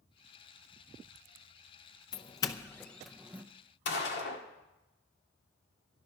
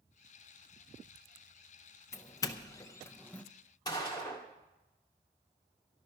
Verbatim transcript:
(no speech)